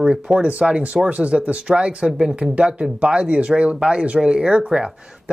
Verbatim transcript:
A report is citing sources that the strikes had been conducted by the Israeli by Israeli aircraft.